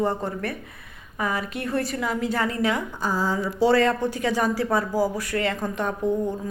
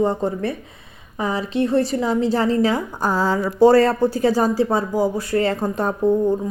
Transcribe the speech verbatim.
দোয়া করবে। আর কি হয়েছিল আমি জানি না, আর পরে আপু থেকে জানতে পারবো অবশ্যই। এখন তো আপুর